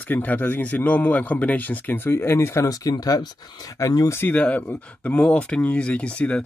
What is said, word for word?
skin types. As you can see, normal and combination skin, so any kind of skin types, and you'll see that the more often you use it, you can see that